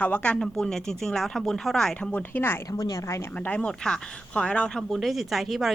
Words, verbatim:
ว่าการทำบุญเนี่ยจริงๆแล้วทำบุญเท่าไหร่ทำบุญที่ไหนทำบุญอย่างไรเนี่ยมันได้หมดค่ะขอให้เราทำบุญด้วยจิตใจที่บริ